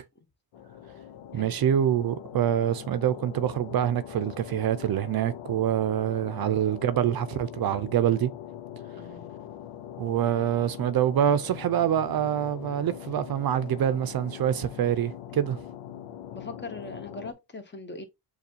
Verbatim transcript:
ماشي و آه، اسمه ايه ده، وكنت بخرج بقى هناك في الكافيهات اللي هناك وعلى الجبل، الحفلة اللي بتبقى على الجبل دي. واسمه ايه ده، وبقى الصبح بقى بقى بلف بقى فاهم على الجبال مثلا شوية سفاري كده. بفكر انا جربت فندقين.